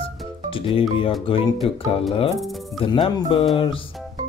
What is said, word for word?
Today we are going to color the numbers.